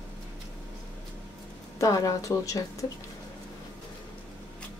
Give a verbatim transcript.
daha rahat olacaktır.